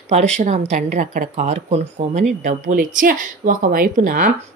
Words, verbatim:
పరశురాం తండ్రి అక్కడ కారు కొనుక్కోమని డబ్బులు ఇచ్చి ఒకవైపున